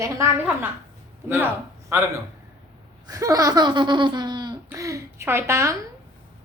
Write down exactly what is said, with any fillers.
না আমি খাম না তুমি খাও আরে নাও শয়তান